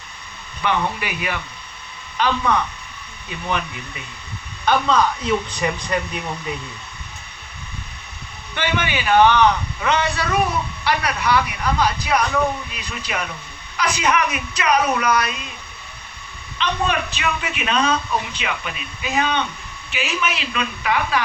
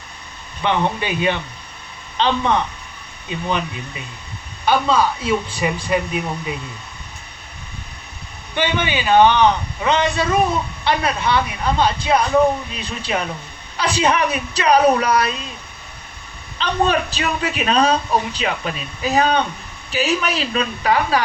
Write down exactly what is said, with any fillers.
bang hong de hiam ama imuan din de ama iup sem sem ding hong de hi toy mani na razaru anat hangin ama cha lo Yesu cha lo asi hangin cha lo lai amur chiang pe kina ong cha panin e hang ke mai nun tang na